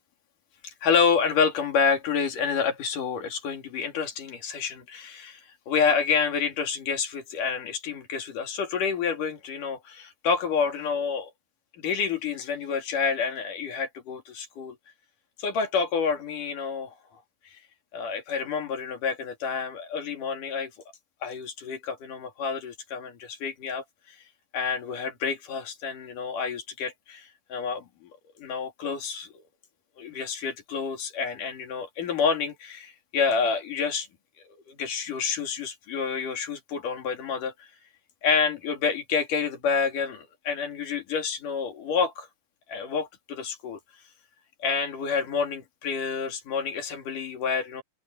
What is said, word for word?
Hello and welcome back. Today's another episode. It's going to be interesting session. We have again very interesting guest with an esteemed guest with us. So today we are going to you know talk about you know daily routines when you were a child and uh, you had to go to school. So if I talk about me, you know, uh, if I remember, you know, back in the time, early morning, I I used to wake up. You know, my father used to come and just wake me up, and we had breakfast. And you know, I used to get uh, you know clothes, just wear the clothes, and and you know in the morning, yeah, you just get your shoes your, your your shoes put on by the mother, and your bag, you ca- carry the bag, and and and you ju- just you know walk uh, walk to the school. And we had morning prayers, morning assembly, where you know